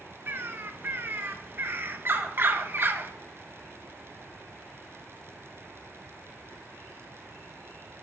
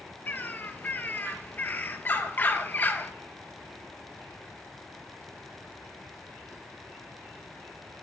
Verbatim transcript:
(no speech)